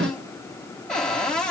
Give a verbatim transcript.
(no speech)